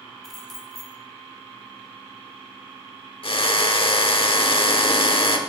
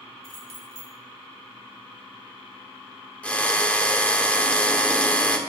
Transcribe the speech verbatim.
(no speech)